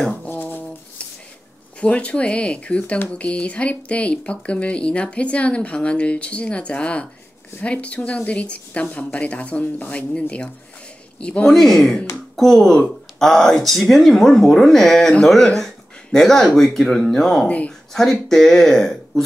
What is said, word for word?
어, 구월 초에 교육당국이 사립대 입학금을 인하 폐지하는 방안을 추진하자 그 사립대 총장들이 집단 반발에 나선 바가 있는데요. 이번 아니 그 아 지변이 뭘 모르네. 아, 널 내가 알고 있기로는요. 네. 사립대